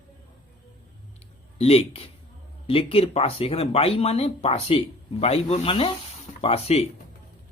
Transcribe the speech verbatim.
lake, লেকের পাশে, এখানে বাই মানে পাশে, বাই মানে পাশে,